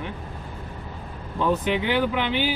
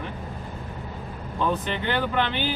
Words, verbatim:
Mas o segredo pra mim